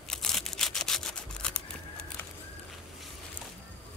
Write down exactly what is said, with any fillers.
(no speech)